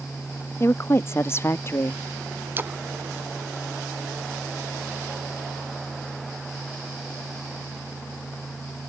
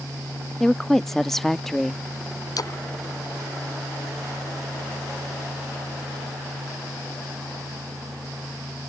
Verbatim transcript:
They were quite satisfactory.